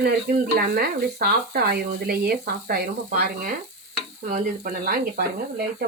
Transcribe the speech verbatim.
வரைக்கும் இல்லாமல் அப்படியே சாஃப்டாக ஆயிரும், இதுலையே சாஃப்ட் ஆயிரும். இப்போ பாருங்கள் நம்ம வந்து இது பண்ணலாம். இங்கே பாருங்கள் லைட்டாக